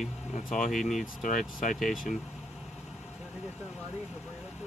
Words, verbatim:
That's all he needs to write the citation.